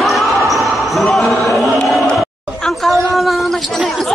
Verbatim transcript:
Ang kawawa mga nag-ano